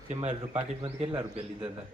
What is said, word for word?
તેમાં પાકીટમાંથી કેટલા રૂપિયા લીધા હતા?